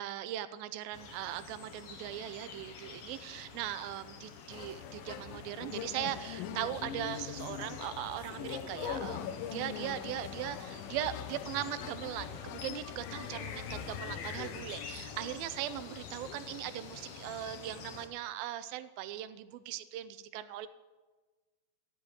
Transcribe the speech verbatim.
Eee, iya pengajaran, eee, agama dan budaya ya di di ini. Nah, mmm, di di di zaman modern jadi saya tahu ada seseorang, o o orang Amerika ya, eee, dia dia dia dia dia dia pengamat gamelan, kemudian dia juga tahu cara memainkan gamelan padahal bule. Akhirnya saya memberitahukan ini ada musik, eee, yang namanya, eee, saya lupa ya yang di Bugis itu yang dijadikan ol